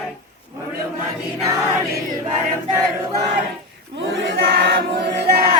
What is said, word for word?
முழுமதி நாளில் வரம் தருவாய் முருகா முருகா.